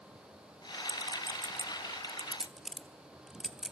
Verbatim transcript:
(no speech)